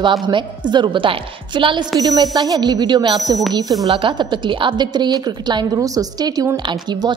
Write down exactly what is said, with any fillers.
जवाब हमें जरूर बताएं। फिलहाल इस वीडियो में इतना ही, अगली वीडियो में आपसे होगी फिर मुलाकात। तब तक के लिए आप देखते रहिए cricket line Guru. So stay tuned and keep watching.